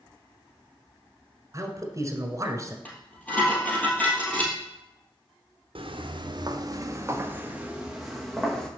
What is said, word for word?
I'll put these in the water set.